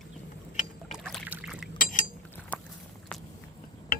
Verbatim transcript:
(no speech)